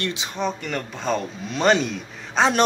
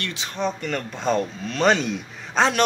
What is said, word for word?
you talking about money? I know